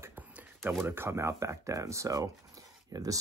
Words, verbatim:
that would have come out back then. So yeah, this